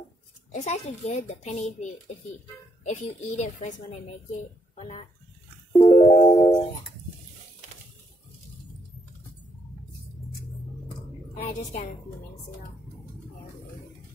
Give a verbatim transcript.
It's actually good, depending if you if you if you eat it first when they make it or not. So yeah. And I just got it a few minutes ago.